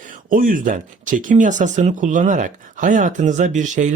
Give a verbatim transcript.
O yüzden çekim yasasını kullanarak hayatınıza bir şeyler